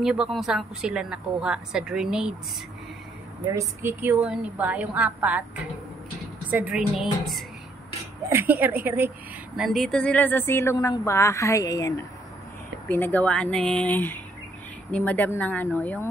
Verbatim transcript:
Niyo ba kung saan ko sila nakuha? Sa drainage. The rescue yun, iba yung apat sa drainage. Ere-ere. Nandito sila sa silong ng bahay. Ayan. Pinagawaan na eh, ni madam ng ano, yung